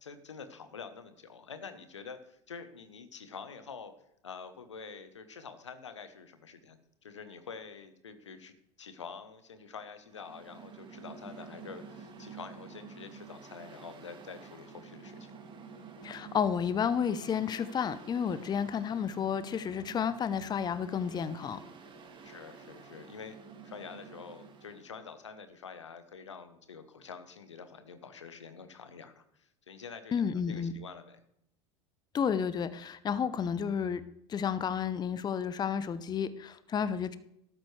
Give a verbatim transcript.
真真的躺不了那么久。哎，那你觉得就是你你起床以后，呃，会不会就是吃早餐大概是什么时间？就是你会比比如起起床先去刷牙洗澡，然后就吃早餐呢？还是起床以后先直接吃早餐，然后再再处理后续的事情？哦，我一般会先吃饭，因为我之前看他们说，其实是吃完饭再刷牙会更健康。是是是，因为刷牙的时候，就是你吃完早餐再去刷牙，可以让这个口腔清洁的环境保持的时间更长一点儿嘛。所以你现在就养嗯成这个习嗯嗯。惯了呗？对对对，然后可能就是就像刚刚您说的，就刷完手机刷完手机之